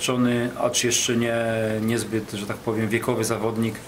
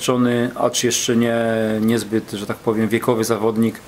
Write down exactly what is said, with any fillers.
Acz jeszcze nie niezbyt, że tak powiem, wiekowy zawodnik.